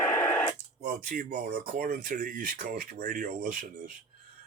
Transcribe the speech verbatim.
Well, T-Bone, according to the East Coast radio listeners,